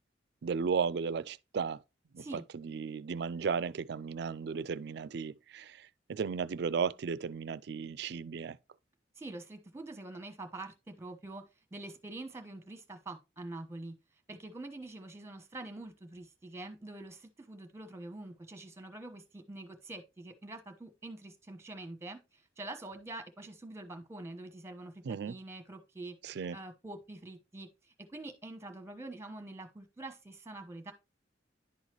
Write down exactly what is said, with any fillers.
Del luogo, della città, il Sì. fatto di di mangiare anche camminando determinati determinati prodotti, determinati cibi, ecco. Sì, lo street food secondo me fa parte proprio dell'esperienza che un turista fa a Napoli, perché come ti dicevo ci sono strade molto turistiche dove lo street food tu lo trovi ovunque, cioè ci sono proprio questi negozietti che in realtà tu entri semplicemente, c'è la soglia e poi c'è subito il bancone dove ti servono Mh-mh. frittatina, crocchè, Sì. ehm, cuoppi fritti e quindi è entrato proprio diciamo nella cultura stessa napoletana.